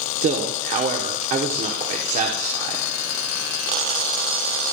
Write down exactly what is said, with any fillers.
Still, however, I was not quite satisfied.